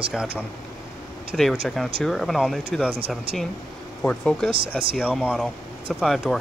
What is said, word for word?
Saskatchewan. Today we're checking out a tour of an all-new two thousand seventeen Ford Focus S E L model. It's a five-door